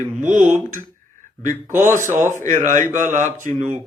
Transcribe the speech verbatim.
moved because of arrival of Chinook.